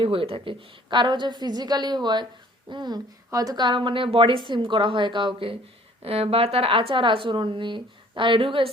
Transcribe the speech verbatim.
হয়ে থাকে, কারো হচ্ছে ফিজিক্যালি হয়, হুম হয়তো কারো মানে বডি সেম করা হয় কাউকে, বা তার আচার আচরণ নেই, তার এডুকেশন